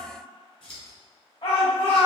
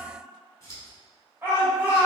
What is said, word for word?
(no speech)